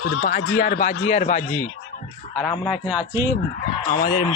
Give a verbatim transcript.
শুধু বাজি আর বাজি আর বাজি। আর আমরা এখানে আছি আমাদের